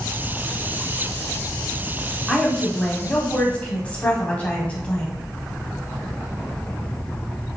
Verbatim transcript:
I am to blame. No words can express how much I am to blame.